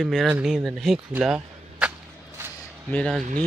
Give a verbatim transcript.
मेरा नींद नहीं खुला, मेरा नींद